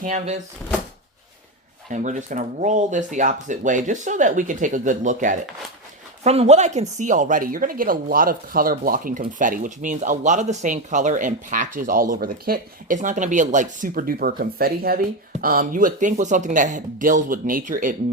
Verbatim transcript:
canvas. And we're just going to roll this the opposite way just so that we can take a good look at it. From what I can see already, you're going to get a lot of color blocking confetti, which means a lot of the same color and patches all over the kit. It's not going to be like super duper confetti heavy. Um, you would think with something that deals with nature, it